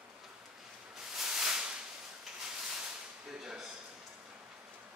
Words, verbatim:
Good, Jess.